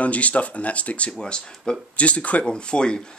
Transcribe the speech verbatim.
spongy stuff, and that sticks it worse. But just a quick one for you.